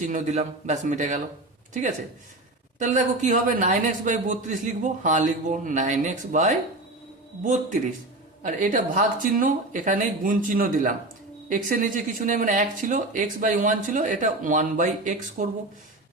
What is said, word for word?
চিহ্ন দিলাম, ব্যাস মিটে গেল। ঠিক আছে, তাহলে দেখো কি হবে, নাইন এক্স বাই বত্রিশ লিখবো, হ্যাঁ লিখবো নাইন এক্স বাই বত্রিশ। আর এটা ভাগ চিহ্ন, এখানে গুণ চিহ্ন দিলাম, এক্স এর নিচে কিছু নেই মানে এক ছিল, এক্স বাই ওয়ান ছিল, এটা ওয়ান বাই এক্স করবো।